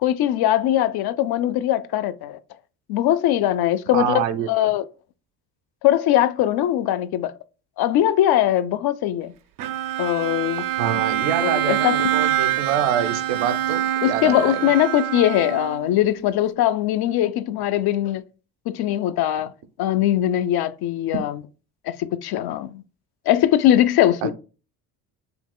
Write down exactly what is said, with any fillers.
कोई चीज याद नहीं आती है ना तो मन उधर ही अटका रहता है। बहुत सही गाना है इसका, हाँ मतलब ये तो है। अ, थोड़ा सा याद करो ना वो गाने के बाद, अभी अभी आया है, बहुत सही है। अ, हाँ याद आ जाएगा ऐसा मेरे को, देखूंगा इसके बाद तो याद उसके आ ब- उसमें जाएगा। ना कुछ ये है लिरिक्स, मतलब उसका मीनिंग ये है कि तुम्हारे बिन कुछ नहीं होता, अ, नींद नहीं आती, अ, ऐसे कुछ अ, ऐसे कुछ लिरिक्स है उसमें।